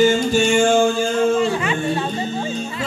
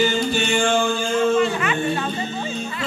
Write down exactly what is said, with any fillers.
Chiều như